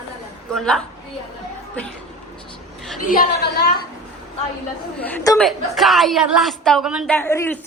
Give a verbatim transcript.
कोणला तुम्ही काय यार लाजताव का म्हणता रील्स